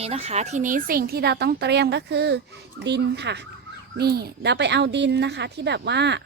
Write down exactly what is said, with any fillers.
นี่นะคะทีนี้สิ่งที่เราต้องเตรียมก็คือดินค่ะนี่เราไปเอาดินนะคะที่แบบว่า